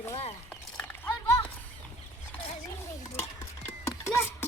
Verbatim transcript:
var.